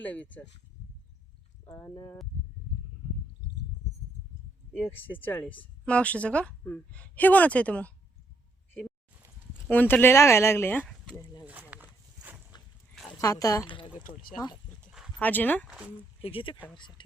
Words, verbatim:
लेवीचं आणि एकशे चाळीस मावशीचं का? हे कोणाचं आहे? मग ऊन तर लय लागायला लागले. आता आजी ना हे घेते का वर्षासाठी?